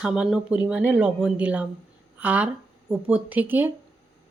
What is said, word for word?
সামান্য পরিমাণে লবণ দিলাম আর উপর থেকে